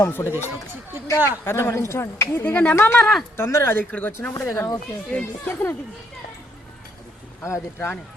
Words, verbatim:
photo తీస్తాం తొందరగా అది ఇక్కడికి వచ్చినప్పుడు అది రాని